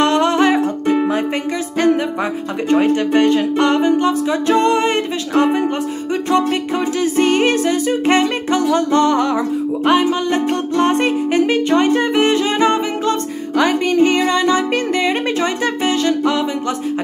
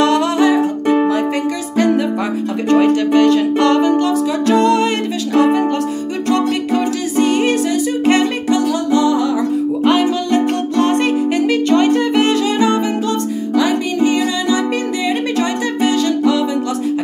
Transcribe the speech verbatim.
Up with my fingers in the fire. I've got joy division of and loss, got joy division of and loss. Who tropical diseases, who chemical alarm. Oh, I'm a little blasey in me joy division of and gloves. I've been here and I've been there in me joy division of and gloves.